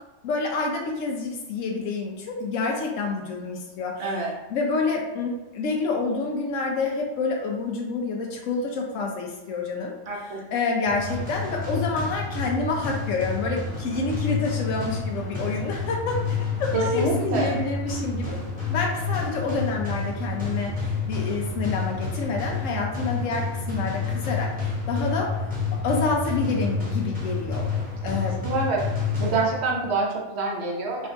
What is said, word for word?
böyle ayda bir kez cips yiyebileyim. Çünkü gerçekten vücudum istiyor Evet. ve böyle, ımm, regl olduğum günlerde hep böyle abur cubur ya da çikolata çok fazla istiyor canım, Haklısın. eee, gerçekten ve o zamanlar kendime hak görüyorum. Böyle ki yeni kilit açılıyormuş gibi bir oyun. Bunların hepsini Kesinlikle. yiyebilirmişim gibi. Belki sadece o dönemlerde kendime bir, eee, sınırlama getirmeden hayatımın diğer kısımlarda kısarak daha da azaltabilirim gibi geliyor. Eee Aslında evet, bu gerçekten kulağa çok güzel geliyor.